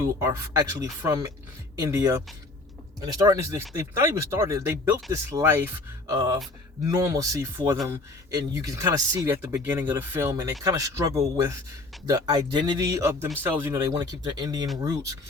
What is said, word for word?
who are actually from India. And they're starting this, they've not even started, they built this life of normalcy for them. And you can kind of see it at the beginning of the film. And they kind of struggle with the identity of themselves. You know, they want to keep their Indian roots,